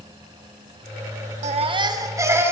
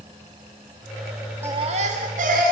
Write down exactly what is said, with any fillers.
(no speech)